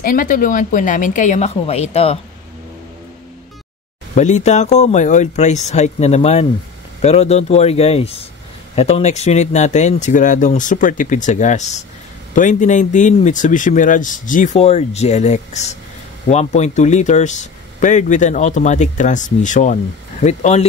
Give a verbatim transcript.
and matulungan po namin kayo makuha ito. Balita ko, may oil price hike na naman. Pero don't worry guys. Etong next unit natin, siguradong super tipid sa gas. twenty nineteen Mitsubishi Mirage G four G L X. one point two liters paired with an automatic transmission. With only